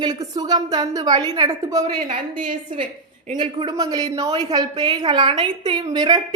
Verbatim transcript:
எங்களுக்கு சுகம் தந்து வழி நடத்துபவரே நன்றி இயேசுவே. எங்கள் குடும்பங்களின் நோய்கள் பேய்கள் அனைத்தையும் விரட்டி